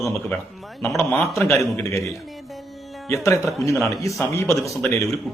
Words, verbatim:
നമുക്ക് വേണം. നമ്മുടെ മാത്രം കാര്യം നോക്കിയിട്ട് കാര്യമില്ല. എത്ര എത്ര കുഞ്ഞുങ്ങളാണ് ഈ സമീപ ദിവസം തന്നെ ഒരു